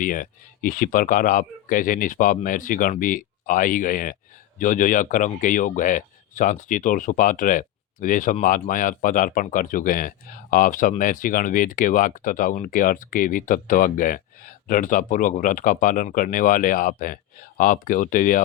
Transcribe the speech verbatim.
हैं। इसी प्रकार आप कैसे निष्पाप महर्षिगण भी आ ही गए हैं। जो जो यह कर्म के योग है, शांतचित और सुपात्र, वे सब महात्मा पदार्पण कर चुके हैं। आप सब महर्षिगण वेद के वाक्य तथा उनके अर्थ के भी तत्वज्ञ हैं। दृढ़तापूर्वक व्रत का पालन करने वाले आप हैं। आपके होते हुए